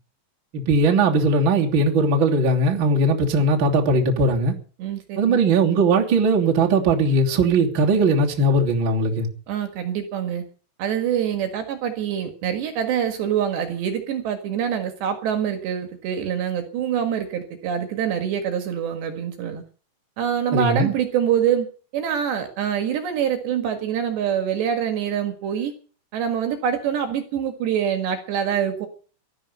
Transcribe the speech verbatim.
இப்ப ஏன்னா அப்படி சொல்றேன்னா, இப்ப எனக்கு ஒரு மகள் இருக்காங்க. அவங்களுக்கு என்ன பிரச்சனைன்னா, தாத்தா பாட்டிகிட்ட போறாங்க. ம். அது சரிங்க. மாரிங்க உங்க வாழ்க்கையில உங்க தாத்தா, பாட்டிக்கு சொல்லிய கதைகள் எதனாச்சும் ஞாபகம் இருக்குங்களா உங்களுக்கு? ஆ கண்டிப்பாங்க. அதாவது எங்க தாத்தா, பாட்டி நெறைய கத சொல்லுவாங்க. அது எதுக்குன்னு பார்த்தீங்கன்னா, நாங்க சாப்பிடாம இருக்கிறதுக்கு, இல்ல நாங்க தூங்காம இருக்கிறதுக்கு, அதுக்கு தான் நெறைய கத சொல்லுவாங்க அப்படின்னு சொல்லலாம். ஆ நம்ம சரிங்க. அடம் பிடிக்கும்போது ஏன்னா அ இரவு நேரத்திலன்னு பார்த்தீங்கன்னா, நம்ம விளையாடுற நேரம் போயி, அ நம்ம வந்து படுத்தோம்னா அப்படியே தூங்கக்கூடிய நாட்களா தான் இருக்கும்.